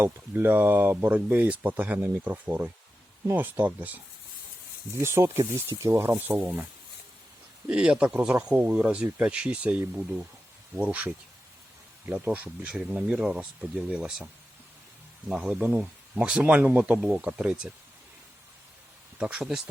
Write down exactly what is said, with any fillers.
для боротьби із патогенною мікрофлорою. Ну ось так десь. Дві сотки, двісті кілограм соломи. І я так розраховую разів п'ять-шість я її буду ворушити. Для того, щоб більш рівномірно розподілилася на глибину максимальну мотоблока тридцять. Так що десь так.